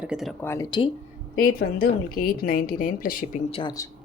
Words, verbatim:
இருக்குது quality. Rate வந்து உங்களுக்கு eight ninety nine plus shipping charge.